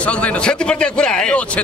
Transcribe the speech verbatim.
सक्दैन। क्षति पर्ने कुरा है।